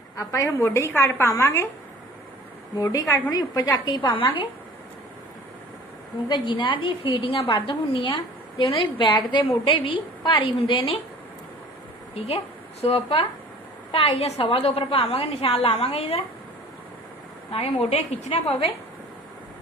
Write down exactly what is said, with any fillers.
ਆਪਾਂ ਇਹ ਮੋਢੇ ਦੀ ਕਾਟ ਪਾਵਾਂਗੇ, ਮੋਢੀ ਕਾਟ ਥੋੜੀ ਉੱਪਰ ਚੱਕ ਕੇ ਹੀ ਪਾਵਾਂਗੇ, ਕਿਉਂਕਿ ਜਿਨ੍ਹਾਂ ਦੀ ਫੀਟਿੰਗਾਂ ਵੱਧ ਹੁੰਦੀਆਂ ਤੇ ਉਹਨਾਂ ਦੇ ਬੈਕ ਦੇ ਮੋਢੇ ਵੀ ਭਾਰੀ ਹੁੰਦੇ ਨੇ। ਠੀਕ ਹੈ, ਸੋ ਆਪਾਂ ਢਾਈ ਜਾਂ ਸਵਾ ਦੋ ਉੱਪਰ ਪਾਵਾਂਗੇ, ਨਿਸ਼ਾਨ ਲਾਵਾਂਗੇ ਇਹਦਾ ਤਾਂ ਕਿ ਮੋਢੇ ਖਿੱਚਣਾ ਪਵੇ।